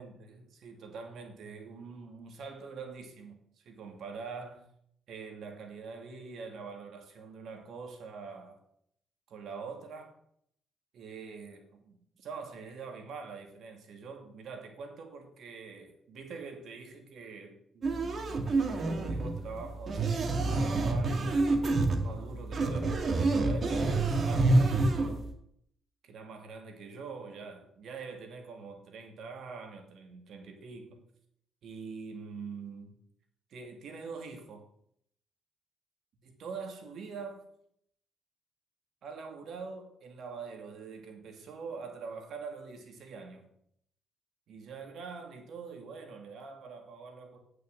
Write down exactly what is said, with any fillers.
Sí, totalmente. Un, un salto grandísimo. Si comparás eh, la calidad de vida y la valoración de una cosa con la otra, eh, no, se es de abismal la diferencia. Yo, mira, te cuento porque, viste que te dije que el último trabajo más duro que tuve, que era más grande que yo, ya, ya debe tener como treinta años, treinta, treinta y pico. Y mm, tie- tiene dos hijos. Y toda su vida ha laburado en lavadero, desde que empezó a trabajar a los dieciséis años. Y ya es grande y todo, y bueno, le da para pagar la cuota.